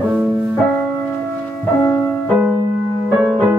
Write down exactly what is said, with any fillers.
(no speech)